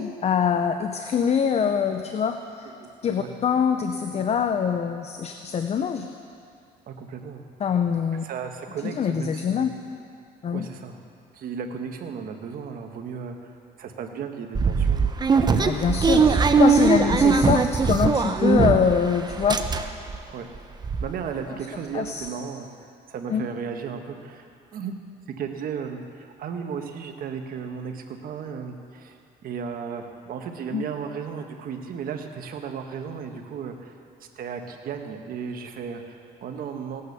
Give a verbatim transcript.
à exprimer, heu, tu vois? Ce qu'ils ressentent et cetera, heu, c'est je trouve ça dommage. Ah complètement, hein. Enfin, on est Ça ça comme tu dis, on est connecte des êtres humains. aussi. Bah Ouais, oui. c'est ça. Puis la connexion, on en a besoin, alors vaut mieux, heu, que ça se passe bien, qu'il y ait des tensions. Ein Bah, bien Tritt sûr, gegen surtout ein quand c'est une amitié Mülleimer forte, hört sich comment so tu peux, an. heu, tu vois? Ouais. Ma mère, elle a dit Comment quelque ça chose se hier, c'était passe? marrant, heu, ça m'a fait Mmh. réagir un peu. Mmh mh. C'est qu'elle disait, hem: «Ah oui, moi aussi j'étais avec, heu, mon ex-copain, hem et heu, bah, en fait, il aime bien Mmh. avoir raison et du coup il dit: "Mais là, j'étais sûr d'avoir raison et du coup, heu, c'était à qui gagne?"» et j'ai fait: «Oh non, non».